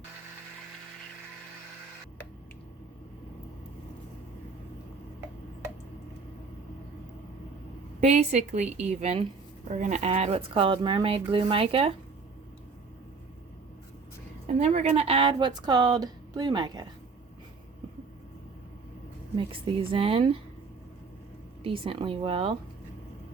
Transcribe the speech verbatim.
Basically even. We're going to add what's called Mermaid Blue Mica. And then we're going to add what's called Blue Mica. Mix these in decently well.